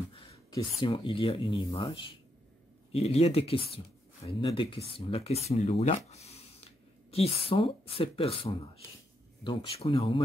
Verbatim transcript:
question, il y a une image. Il y a des questions. Il y a des questions. La question l'oula. Qui sont ces personnages? Donc, je connais